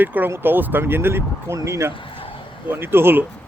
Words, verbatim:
করার মতো অবস্থা, আমি জেনারেলি ফোন নিই না, তো নিতে হলো।